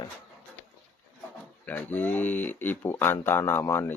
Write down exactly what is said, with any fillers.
Nah, ini ibuan tanaman